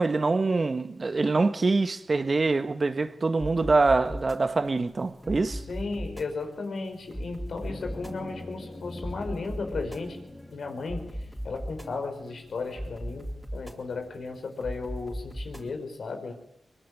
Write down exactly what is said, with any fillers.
ele não, ele não quis perder o bebê com todo mundo da, da, da família, então, foi isso? Sim, exatamente. Então isso é como, realmente como se fosse uma lenda pra gente. Minha mãe, ela contava essas histórias pra mim, quando eu era criança, pra eu sentir medo, sabe?